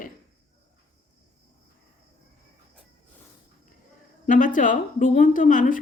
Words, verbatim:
number চ, ডুবন্ত মানুষ